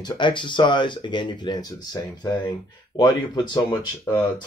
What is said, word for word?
So exercise, again, you could answer the same thing. Why do you put so much uh,